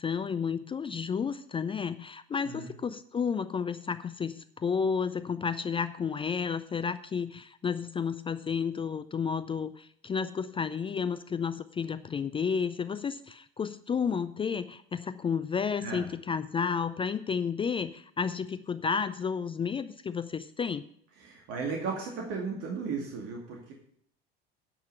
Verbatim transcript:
e muito justa, né. Mas você É. costuma conversar com a sua esposa, compartilhar com ela: "Será que nós estamos fazendo do modo que nós gostaríamos que o nosso filho aprendesse?" Vocês costumam ter essa conversa entre É. casal para entender as dificuldades ou os medos que vocês têm? Ó, é legal que você está perguntando isso, viu, porque